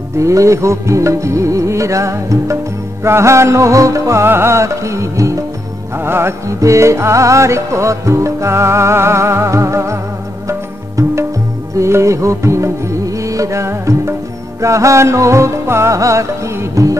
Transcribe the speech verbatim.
দেহ পিঞ্জিরায় প্রাণ পাখি থাকিবে আর কতকাল। দেহ পিঞ্জিরায় প্রাণ পাখি